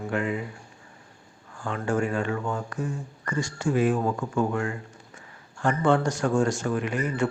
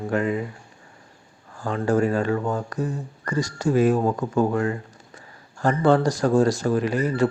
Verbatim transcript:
ஆண்டவரின் அருள்வாக்கு. கிறிஸ்துவே உமக்கு புகழ். அன்பார்ந்த சகோதர சகோதரிகளே, இன்று